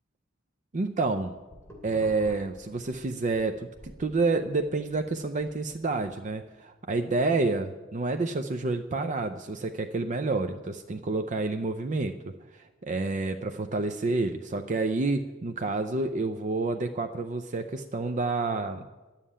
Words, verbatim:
Então, é, se você fizer, tudo, que tudo é- depende da questão da intensidade, né? A ideia não é deixar seu joelho parado, se você quer que ele melhore. Então, você tem que colocar ele em movimento, para fortalecer ele. Só que aí, no caso, eu vou adequar para você a questão da,